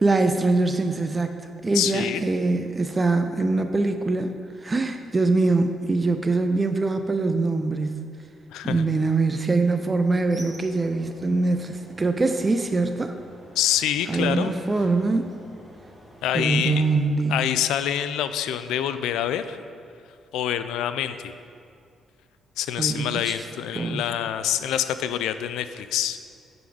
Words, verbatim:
La de Stranger Things, exacto. Ella Sí. eh, está en una película. ¡Ay! Dios mío, y yo que soy bien floja para los nombres. Ven a ver si hay una forma de ver lo que ya he visto en Netflix. Creo que sí, ¿cierto? Sí, Hay una claro. forma. ¿Por Ahí, dónde? ahí sale en la opción de volver a ver o ver nuevamente. Se no estoy mal ahí en, en Política. las, en las categorías de Netflix.